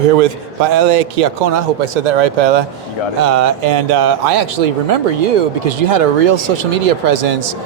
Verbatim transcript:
Here with Paele Kiakona, hope I said that right, Paele. You got it. Uh, and uh, I actually remember you because you had a real social media presence